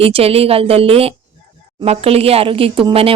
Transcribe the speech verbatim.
ಈ ಚಳಿಗಾಲದಲ್ಲಿ ಮಕ್ಕಳಿಗೆ ಆರೋಗ್ಯ ತುಂಬಾನೇ